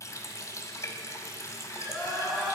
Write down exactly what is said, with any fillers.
(no speech)